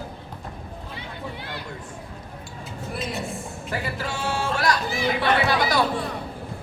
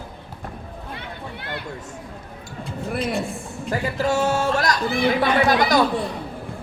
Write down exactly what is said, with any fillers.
Reyes. Second throw, wala. Hindi pa rin ako to.